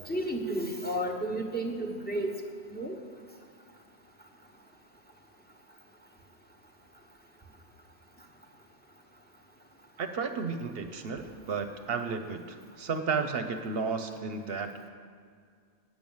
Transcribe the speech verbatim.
Streaming too, or do you think to grades you? I try to be intentional, but I will admit, sometimes I get lost in that